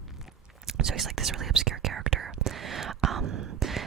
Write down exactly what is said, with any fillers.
So he's like this really obscure character. Um,